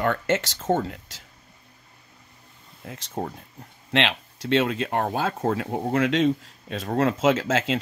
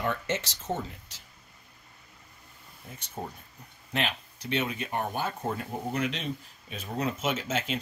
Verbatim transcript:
our x-coordinate. X-coordinate. Now, to be able to get our y-coordinate, what we're going to do is we're going to plug it back into